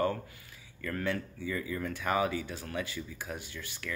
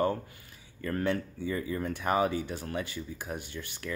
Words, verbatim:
Your men, your your mentality doesn't let you because you're scared.